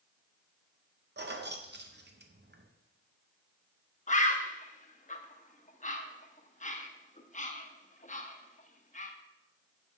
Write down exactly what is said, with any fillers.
(no speech)